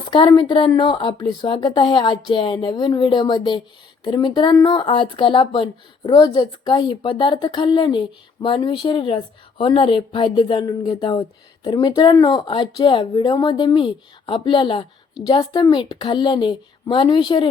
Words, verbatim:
नमस्कार मित्रांनो, आपले स्वागत आहे आजच्या नवीन व्हिडिओमध्ये। तर मित्रांनो, आजकाल आपण रोजच काही पदार्थ खाल्ल्याने मानवी शरीरास होणारे फायदे जाणून घेत आहोत। तर मित्रांनो, आजच्या व्हिडिओमध्ये मी आपल्याला जास्त मीठ खाल्ल्याने मानवी शरीर